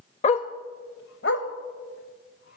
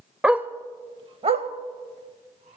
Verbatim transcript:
(no speech)